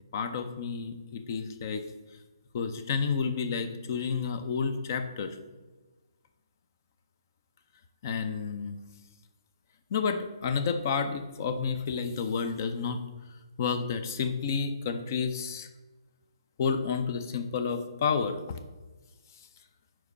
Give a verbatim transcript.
part of me it is like, because returning will be like choosing an old chapter. And no, but another part it- of me feel like the world does not work that simply. Countries hold on to the symbol of power,